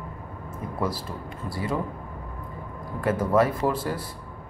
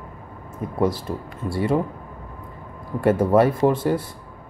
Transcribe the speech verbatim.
equals to zero. Look at the y forces.